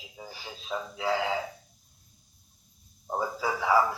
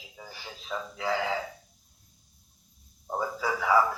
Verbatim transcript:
इतने से समझे पवित्र धाम